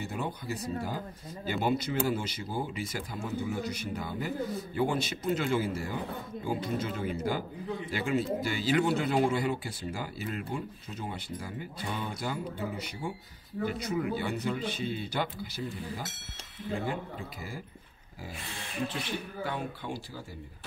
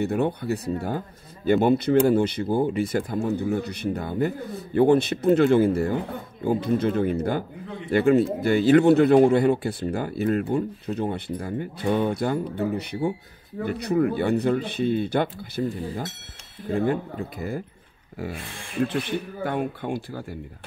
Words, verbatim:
드리도록 하겠습니다. 예, 멈춤에다 놓으시고 리셋 한번 눌러 주신 다음에 요건 십 분 조정인데요. 요건 분 조정입니다. 예, 그럼 이제 일 분 조정으로 해 놓겠습니다. 일 분 조정하신 다음에 저장 누르시고 이제 출 연설 시작 하시면 됩니다. 그러면 이렇게 일 초씩 다운 카운트가 됩니다.